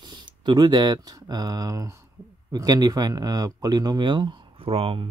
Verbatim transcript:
To do that, uh, we can define a polynomial from